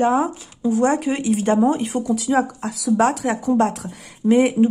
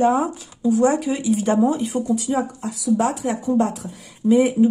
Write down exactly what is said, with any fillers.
Là, on voit que évidemment, il faut continuer à, à se battre et à combattre. Mais